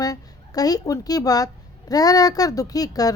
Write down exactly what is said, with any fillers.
में कहीं उनकी बात रह रहकर दुखी कर